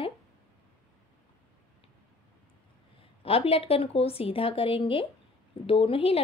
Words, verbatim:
है। अब लटकन को सीधा करेंगे, दोनों ही